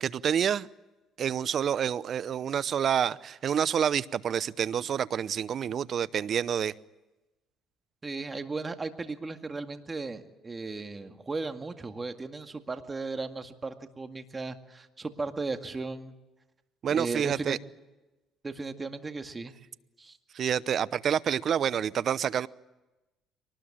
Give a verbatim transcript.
que tú tenías en un solo, en, en una sola, en una sola vista, por decirte, en dos horas, cuarenta y cinco minutos, dependiendo de. Sí, hay buenas, hay películas que realmente eh, juegan mucho, jue- tienen su parte de drama, su parte cómica, su parte de acción. Bueno, Eh, defini- fíjate, definitivamente que sí. fíjate, aparte de las películas, bueno, ahorita están sacando